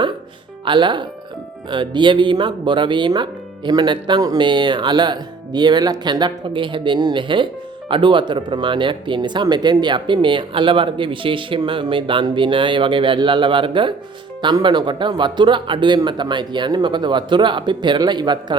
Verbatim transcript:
අල දියවීමක් බොරවීමක් එහෙම නැත්නම් මේ අල දිය වෙලා කැඳක් වගේ හැදෙන්නේ නැහැ. අඩු වතුර ප්‍රමාණයක් තියෙන නිසා මෙතෙන්දී අපි මේ අල වර්ගයේ විශේෂයෙන්ම මේ දන් දින ඒ වගේ වැල් අල වර්ග තම්බනකොට වතුර අඩුවෙන්ම තමයි තියන්නේ. මොකද වතුර අපි පෙරලා ඉවත් කරන්න